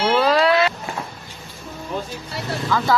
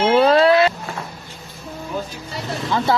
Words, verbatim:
Oh! Ang